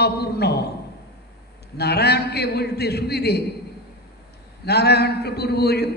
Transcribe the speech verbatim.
অপূর্ণ নারায়ণকে বলতে সুবিধে নারায়ণ চতুর্ভুজ